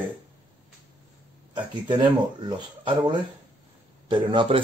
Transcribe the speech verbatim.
Aquí tenemos los árboles, pero no aparece